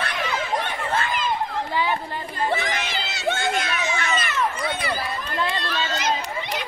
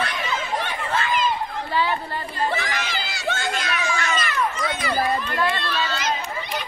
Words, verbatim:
बुलाया बुलाया बुलाया